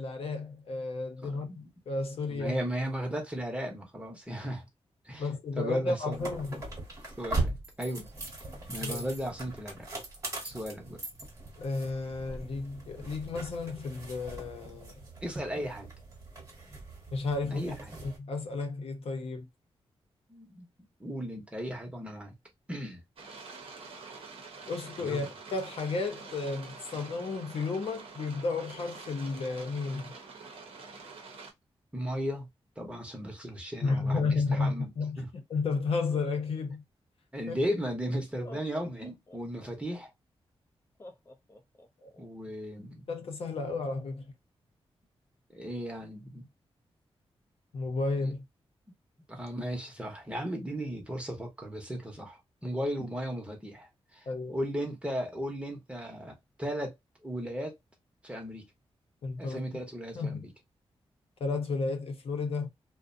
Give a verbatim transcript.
العراق، آه، دمشق، آه، ما هي سوريا. ما هي بغداد في العراق، ما خلاص يعني. بس طب بغداد دي يلا سؤال. عاصمة. سؤالك ايوه، ما هي بغداد دي عاصمة العراق. سؤالك بقى. آه، ليك ليك مثلا في ال اسأل اي حاجة. مش عارف اي ايه. حاجة. اسألك ايه طيب؟ قول انت اي حاجة وانا معاك. اذكر يعني تلات حاجات آه، بتستخدمهم في يومك بيبدأوا بحرف الميم. مية طبعا عشان بغسل الشارع الواحد بيستحمى. انت بتهزر اكيد. دي ما دي استخدام يومي. والمفاتيح و تالتة سهلة أوي على فكرة. ايه يعني. موبايل. اه ماشي صح يا عم، اديني فرصة افكر، بس انت صح، موبايل ومية ومفاتيح. أيوة. قول لي انت قول لي انت ثلاث ولايات في امريكا. انت اسامي ثلاث ولايات في امريكا. تلات ولايات، فلوريدا